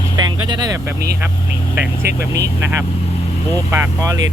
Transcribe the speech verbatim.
แต่งก็จะได้แบบแบบนี้ครับนี่แต่งเช็คแบบนี้นะครับปูปากคอเลน